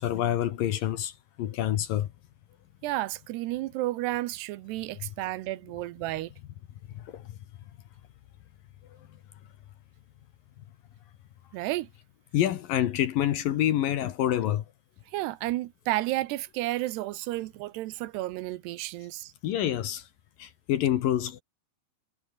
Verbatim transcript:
survival patients in cancer. Yeah, screening programs should be expanded worldwide. Right? Yeah, and treatment should be made affordable. Yeah, and palliative care is also important for terminal patients. Yeah, yes. It improves